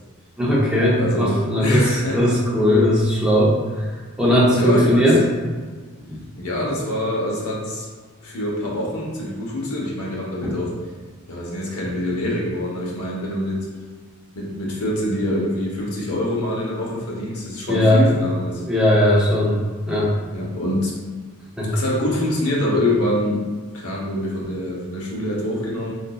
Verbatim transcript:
Okay, das macht na, das das ist cool, das ist schlau. Und hat es Ja, ich funktioniert? weiß ja, das war es hat für 'n paar Wochen ziemlich gut funktioniert. Ich meine, wir haben damit auch ja, wir sind jetzt keine Millionäre geworden, aber ich meine, wenn du mit mit mit vierzehn dir irgendwie fünfzig Euro mal in der Woche verdienst, ist schon viel Ja. für damals. Ja, ja, schon. Ja. Ja, und es hat gut funktioniert, aber irgendwann, keine Ahnung, wurden wir von der von der Schule halt hochgenommen.